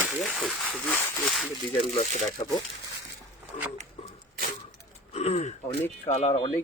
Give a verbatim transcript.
ঠিক আছে, খুবই সুন্দর ডিজাইনগুলো আজকে দেখাবো। অনেক কালার, অনেক